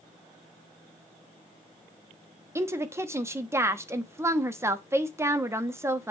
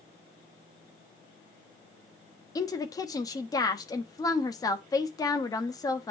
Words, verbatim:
Into the kitchen she dashed and flung herself face downward on the sofa.